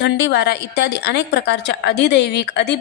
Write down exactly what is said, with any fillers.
थंडी वारा इत्यादी अनेक प्रकारच्या अधिदैविक अधि